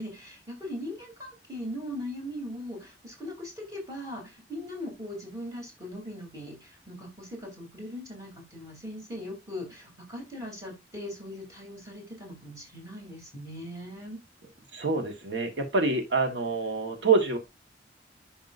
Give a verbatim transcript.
やっぱり人間関係の悩みを少なくしていけば、みんなもこう自分らしくのびのびあの学校生活を送れるんじゃないかっていうのは先生よく分かってらっしゃって、そういう対応されてたのかもしれないですね。そうですね。やっぱり、あの、当時